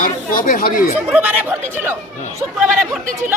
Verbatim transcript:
আর কবে হারিয়ে? শুক্রবারে ভর্তি ছিল, শুক্রবারে ভর্তি ছিল।